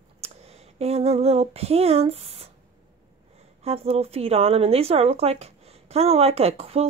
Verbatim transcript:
And the little pants have little feet on them, and these are look like kind of like a quilt